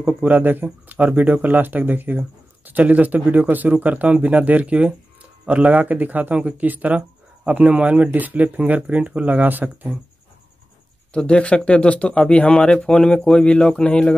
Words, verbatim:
को पूरा देखें और वीडियो को लास्ट तक देखिएगा। तो चलिए दोस्तों वीडियो को शुरू करता हूं बिना देर किए और लगा के दिखाता हूं कि किस तरह अपने मोबाइल में डिस्प्ले फिंगरप्रिंट को लगा सकते हैं। तो देख सकते हैं दोस्तों अभी हमारे फ़ोन में कोई भी लॉक नहीं लगा।